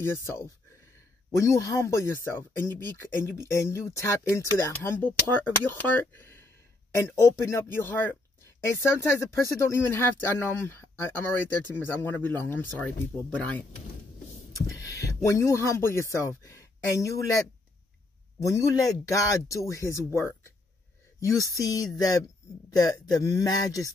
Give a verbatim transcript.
yourself, when you humble yourself and you be and you be and you tap into that humble part of your heart and open up your heart, and sometimes the person don't even have to. I know I'm I, I'm already thirteen minutes. I'm gonna be long. I'm sorry, people, but I am. When you humble yourself and you let when you let God do His work, you see the the the majesty